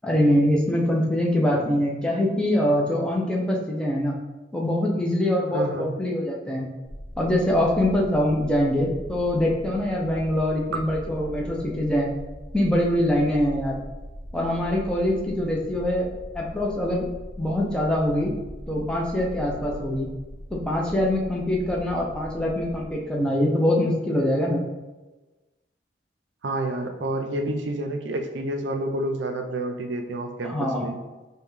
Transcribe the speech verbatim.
अरे नहीं, इसमें कंफ्यूजन की बात नहीं है। क्या है कि अ, जो ऑन कैंपस चीज़ें हैं ना, वो बहुत इजीली और हाँ बहुत हाँ। सॉफ्टली हो जाते हैं। अब जैसे ऑफ कैंपस हम जाएंगे तो देखते हो ना यार, बैंगलोर इतने बड़े जो मेट्रो सिटीज हैं, इतनी बड़ी बड़ी लाइनें हैं यार। और हमारी कॉलेज की जो रेशियो है, अप्रोक्स अगर बहुत ज़्यादा होगी तो पाँच हज़ार के आसपास होगी। तो पाँच हज़ार में compete करना और पाँच लाख में compete करना, ये तो बहुत मुश्किल हो जाएगा ना। हाँ यार, और ये भी चीज़ है ना कि एक्सपीरियंस वालों को लोग ज़्यादा प्रायोरिटी देते हैं ऑफ कैंपस हाँ, में।